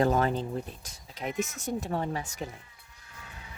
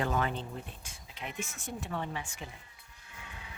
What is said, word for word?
aligning with it. Okay, this is in Divine Masculine.